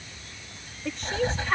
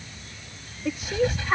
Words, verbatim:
It shapes